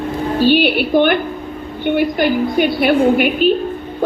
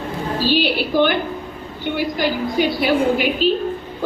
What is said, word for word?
ये एक और जो इसका यूसेज है वो है कि